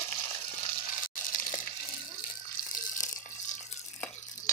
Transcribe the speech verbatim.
(no speech)